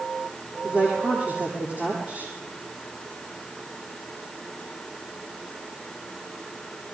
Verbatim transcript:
Very conscious of the touch.